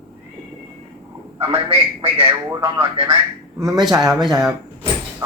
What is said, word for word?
ไม่ไม่ไม่ใช่อู่ซ่อมรถใช่ไหมไม่ไม่ใช่ครับไม่ใช่ครับ